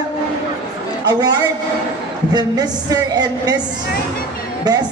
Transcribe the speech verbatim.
award, the Mister and Miss Best